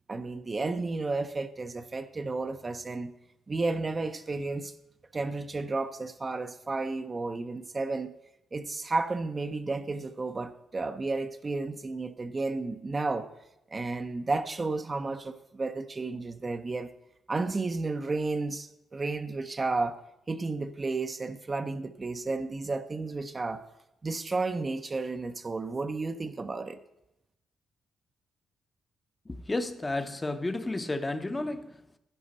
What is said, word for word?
I mean, the El Nino effect has affected all of us, and we have never experienced temperature drops as far as five or even seven. It's happened maybe decades ago, but uh, we are experiencing it again now, and that shows how much of weather change is there. We have unseasonal rains, rains which are hitting the place and flooding the place, and these are things which are destroying nature in its whole. What do you think about it? Yes, that's uh, beautifully said. And you know, like